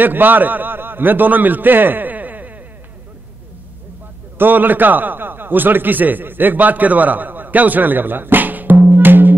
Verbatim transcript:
एक बार में दोनों मिलते हैं तो लड़का उस लड़की से एक बात के द्वारा क्या पूछने लगा बोला,